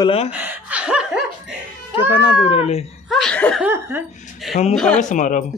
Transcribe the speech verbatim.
बोला कितना दूर है ले हम मुकाबे समारोह